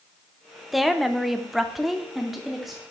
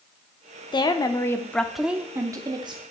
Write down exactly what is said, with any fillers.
There, memory abruptly and inexplicably